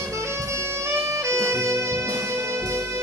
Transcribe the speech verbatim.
(no speech)